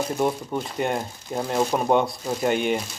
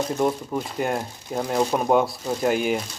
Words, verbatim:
के दोस्त पूछते हैं कि हमें ओपन बॉक्स का चाहिए,